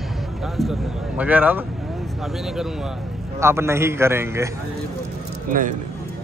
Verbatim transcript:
Dance करूँगा मगर अब अभी नहीं करूँगा। अब नहीं करेंगे। नहीं नहीं